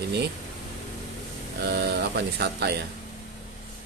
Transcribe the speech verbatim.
Ini eh, apa nih, sata ya.